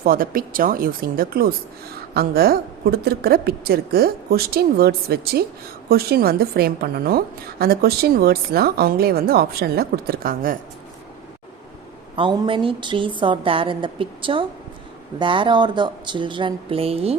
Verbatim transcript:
for the picture using the clues. அங்க கொடுத்திருக்கிற பிக்சருக்கு question words வச்சு question வந்து frame பண்ணனும். அந்த question wordsலாம் அவங்களே வந்து ஆப்ஷன்ல கொடுத்திருக்காங்க. How many trees are there in the picture? Where are the children playing?